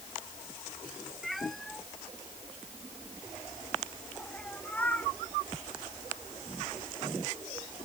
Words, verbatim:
(no speech)